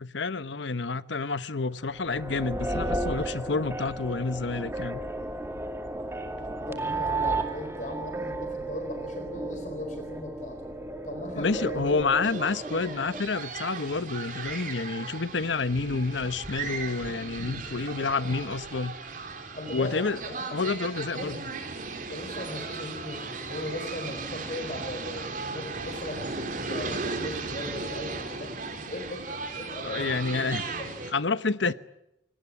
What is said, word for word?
فعلا اه يعني حتى امام عاشور هو بصراحه لعيب جامد، بس انا حاسه ما جابش الفورم بتاعته ايام الزمالك يعني. يعني انت عندك هداف الدوري الأربعتاشر دول لسه ما جابش الفورمه بتاعته. طب ممكن ماشي، اقول لك هو معاه معاه سكواد، معاه فرقه بتساعده برضه، انت فاهم يعني، شوف انت مين على يمينه ومين على شماله، ويعني مين فوقيه وبيلعب مين اصلا. خلي وتعمل بالك هو جاب ضربه جزاء برضه. انت لسه الماتش هو لسه الماتشات ترجع بص بص لما تبقى رجليه شمال ولا اي حاجه، اسال اسال اسال يعني هنروح فين تاني؟